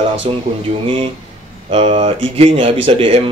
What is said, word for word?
langsung kunjungi uh, I G-nya, bisa D M